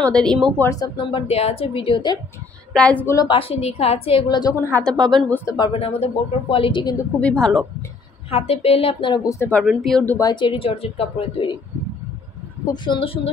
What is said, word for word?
আমাদের imo WhatsApp number দেওয়া আছে ভিডিওতে, প্রাইসগুলো পাশে লেখা আছে। এগুলো যখন হাতে পাবেন বুঝতে পারবেন আমাদের বোরকার কোয়ালিটি কিন্তু খুবই ভালো, হাতে পেলে আপনারা বুঝতে পারবেন পিওর দুবাই চেরি জর্জেট কাপড়ে তৈরি। খুব সুন্দর সুন্দর